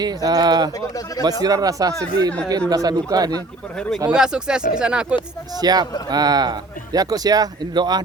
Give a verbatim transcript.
Uh, Basiran rasa sedih, mungkin rasa duka nih. Semoga sukses di sana, Coach. Siap. Uh, ya Coach ya, ini doa